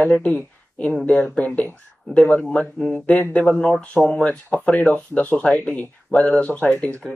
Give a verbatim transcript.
reality in their paintings. They were much, they, they were not so much afraid of the society, whether the society is